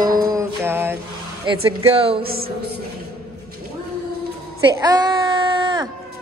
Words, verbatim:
Oh God, it's a ghost. Say ah.